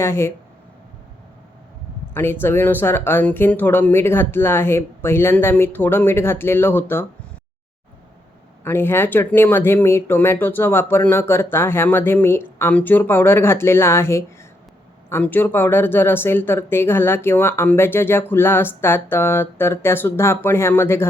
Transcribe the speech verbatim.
आहे आणि चवीनुसार आणखीन थोडं मीठ घातलं आहे. पहिल्यांदा मी थोडं मीठ घातलेलं होतं. आणि ह्या चटणीमध्ये मी टोमॅटोचा वापर न करता ह्यामध्ये मी आमचूर पावडर घातलेला आहे. आमचूर पावडर जर असेल तर ते घाला किंवा आंब्याच्या ज्या खुला असतात तर त्यासुद्धा आपण ह्यामध्ये घाल